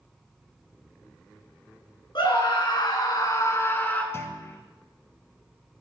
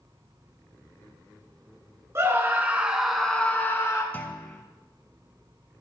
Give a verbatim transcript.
(no speech)